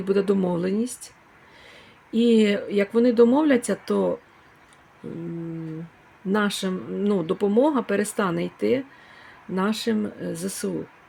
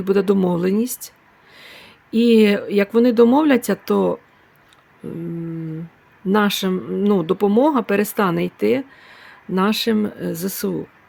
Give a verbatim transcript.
буде домовленість. І як вони домовляться, то наша ну, допомога перестане йти нашим зе се у.